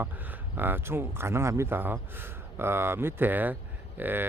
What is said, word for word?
아, 충분 가능합니다. 어, 밑에 에,